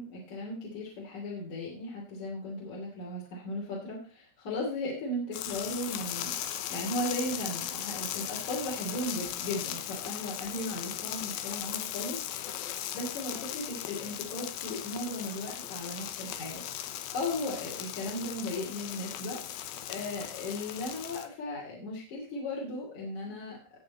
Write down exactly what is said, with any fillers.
الكلام الكتير في الحاجة بتضايقني، حتى زي ما كنت باقول لك لو هاستحمله فترة، خلاص زهقت من تكراره يعني يعني هو زي كان ه الأطفال باحبهم جد جدًا، فأهو أهلي ما عنديش معاهم مشكلة معاهم خالص، بس هو فكرة الانتقاد في معظم الوقت على نفس الحاجة، آه هو الكلام ده مضايقني بنسبة، آآ اللي أنا واقفة مشكلتي برضه إن أنا